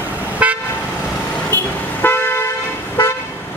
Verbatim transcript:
(no speech)